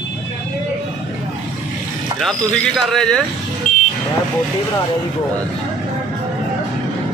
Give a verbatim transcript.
जनाब तुसी की कर रहे जे? मैं बोटी बना रहा जी गोल।